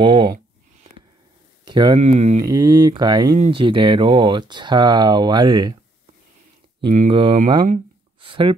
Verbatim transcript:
견이가인지대로 차왈 임금왕 슬